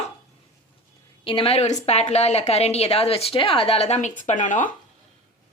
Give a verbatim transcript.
இந்த மாதிரி ஒரு ஸ்பேட்லா இல்லை கரண்டி ஏதாவது வச்சுட்டு அதால் தான் மிக்ஸ் பண்ணணும்.